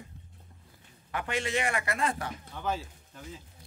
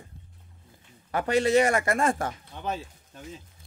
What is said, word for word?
Apa ahí le llega la canasta. Ah, vaya, está bien.